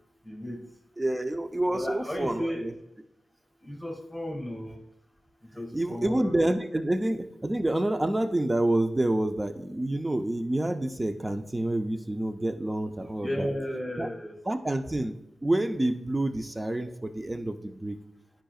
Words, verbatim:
debate. Yeah, it, it was But so like, when you fun, say honestly. it was fun, no, it was Even, even then, I fun. think, I think, I think the another another thing that was there was that you know we had this uh, canteen where we used to you know get lunch and all of that. That, Yes. that canteen when they blow the siren for the end of the break,